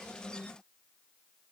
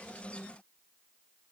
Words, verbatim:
(no speech)